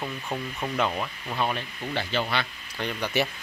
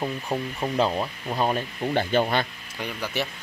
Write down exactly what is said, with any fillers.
không không không đổ á, không ho lên cũng đẩy dầu ha. Thôi em ra tiếp.